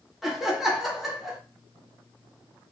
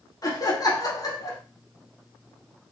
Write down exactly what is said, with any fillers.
(no speech)